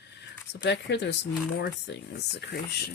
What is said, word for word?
So back here, there's more things. The creation.